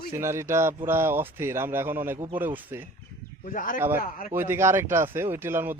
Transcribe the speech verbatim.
সিনারিটা পুরা অস্থির। আমরা এখন অনেক উপরে উঠছি, আবার ওইদিকে আরেকটা আছে, ওই টিলার মধ্যে